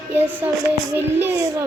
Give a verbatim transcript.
yes, അവിടെ വലിയ